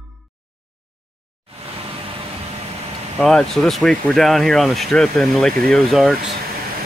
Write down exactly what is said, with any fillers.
Alright, so this week we're down here on the strip in Lake of the Ozarks.